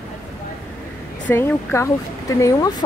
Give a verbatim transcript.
sem o carro ter nenhuma falha.